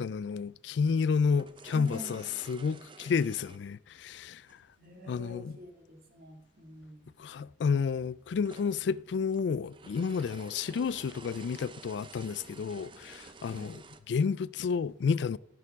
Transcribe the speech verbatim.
あの、金色のキャンバスはすごく綺麗ですよね。あの、はあの、栗本の接吻を今まであの資料集とかで見たことはあったんですけど、あの、現物を見たの